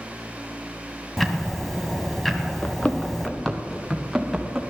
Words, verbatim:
(no speech)